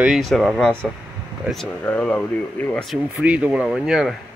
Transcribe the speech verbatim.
Ahí hice la raza. Ahí se me cayó el abrigo. Digo, hacía un frito por la mañana.